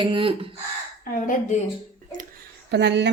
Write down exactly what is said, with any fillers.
തെങ്ങ് അവിടെ ഇത് ഇപ്പം നല്ല